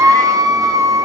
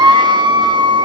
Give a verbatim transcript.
(no speech)